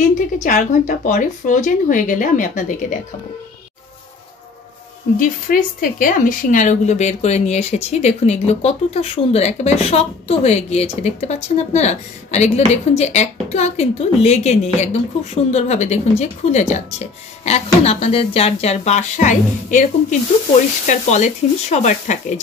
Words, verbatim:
তিন থেকে চার ঘন্টা পরে ফ্রোজেন হয়ে গেলে আমি আপনাদেরকে দেখাবো। ডিপ ফ্রিজ থেকে আমি সিঙ্গারাগুলো বের করে নিয়ে এসেছি। দেখুন এগুলো কতটা সুন্দর, একেবারে শক্ত হয়ে গিয়েছে, দেখতে পাচ্ছেন আপনারা। আর এগুলো দেখুন যে একটা কিন্তু লেগে নেই, একদম খুব সুন্দরভাবে দেখুন যে খুলে যাচ্ছে। এখন আপনাদের যার যার বাসায় এরকম কিন্তু পরিষ্কার পলিথিন সবার থাকে।